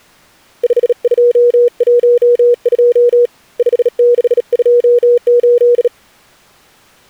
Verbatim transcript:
(no speech)